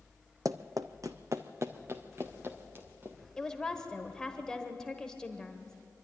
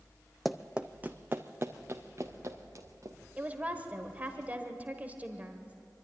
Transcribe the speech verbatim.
It was Rasta with half a dozen Turkish gendarmes.